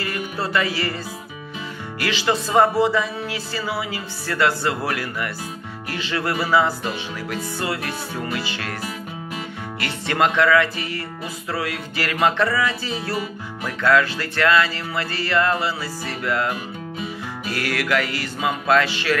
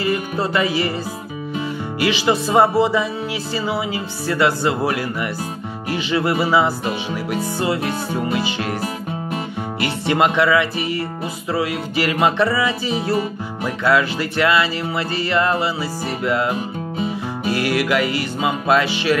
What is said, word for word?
кто-то есть, и что свобода не синоним вседозволенность, и живы в нас должны быть совесть, ум и честь. Из демократии, устроив дерьмократию, мы каждый тянем одеяло на себя, и эгоизмом поощряем